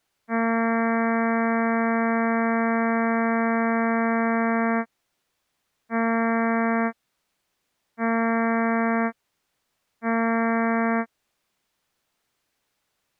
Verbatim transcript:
(no speech)